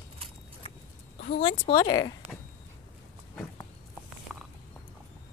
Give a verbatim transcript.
Who wants water?